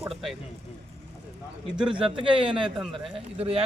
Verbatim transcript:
ಕೊಡ್ತಾ ಇದ್ದೀವಿ. ಇದ್ರ ಜೊತೆಗೆ ಏನಾಯ್ತಂದ್ರೆ ಇದ್ರ